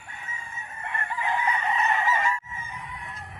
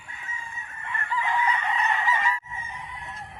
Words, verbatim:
(no speech)